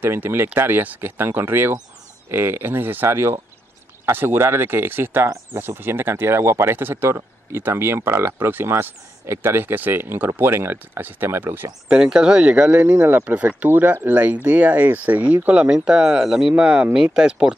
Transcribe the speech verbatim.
de veinte mil hectáreas que están con riego, eh, es necesario asegurar de que exista la suficiente cantidad de agua para este sector y también para las próximas hectáreas que se incorporen al, al sistema de producción. Pero en caso de llegar Lenin a la prefectura, la idea es seguir con la meta, la misma meta exportativa